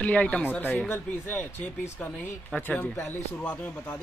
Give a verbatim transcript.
Piece होता है, single piece है, छह पीस का नहीं। अच्छा जी, पहले शुरुआत में बता दें